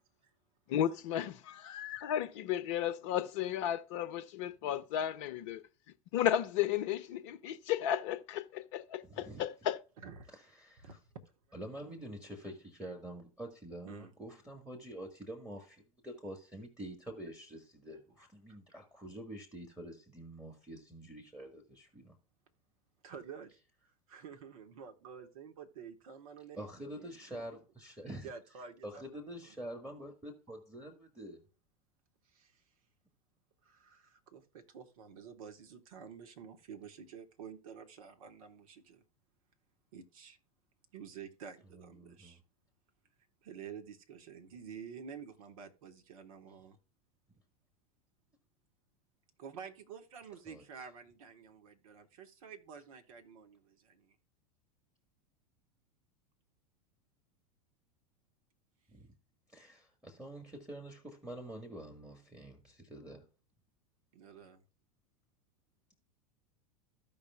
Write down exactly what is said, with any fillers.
مطمئن هر کی به غیر از قاسمی حتی باشه بهت پادزر نمیده، اونم ذهنش نمیچرخه. حالا من میدونی چه فکری کردم آتیلا؟ ام. گفتم حاجی آتیلا مافیا بوده، قاسمی دیتا بهش رسیده. گفتم این از کجا بهش دیتا رسیدیم مافیاست اینجوری کردتش بیرون. داداش ما قاسمی با دیتا منو نمیدونی. آخه داداش شر شر آخه داداش شربن باید بهت پادزر بده. گفت به تخمم بذار بازی زود تمام بشه، مافیا باشه که پوینت دارم، شهروندم باشه که هیچ. روز یک دک دادم بهش. پلیر دیسکاشن دیدی؟ نمیگفت من بد بازی کردم ها. گفت من که گفتم روز یک شهروندی دنگمو بهت دادم، چرا سایت باز نکردی مانیو بزنی؟ اصلا اون که ترنش گفت من و مانی با هم مافیاییم سیت ده. نه